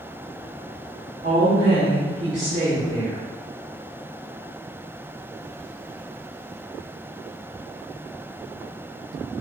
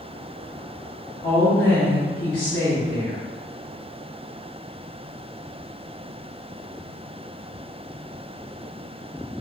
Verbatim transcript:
All day he stayed there.